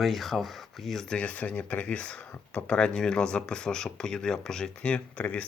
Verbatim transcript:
Виїхав, поїздив я сьогодні, привіз, попереднє відео записував, що поїду я по житті, привіз